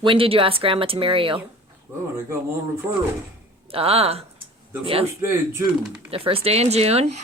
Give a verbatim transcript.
When did you ask Grandma to marry you? Well, I got one referral. Ah. The yeah. first day of June. The first day in June.